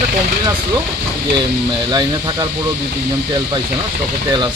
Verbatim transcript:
Complain আসলো যে লাইনে থাকার পরও দুই তিনজন তেল পাইছে না, স্টকে তেল আছে।